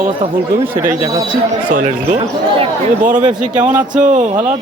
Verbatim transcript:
অবস্থা ফুলকপি সেটাই দেখাচ্ছি। So let's go. বড় ব্যবসায়ী কেমন আছো? ভালো